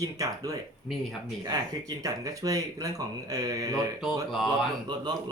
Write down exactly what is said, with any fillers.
กินกัดด้วยมีครับมีอ่าคือกินกัดก็ช่วยเรื่องของเอ่อลดโลกร้อนลดลด